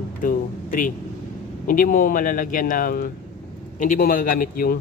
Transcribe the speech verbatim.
two, three. Hindi mo malalagyan ng, hindi mo magagamit yung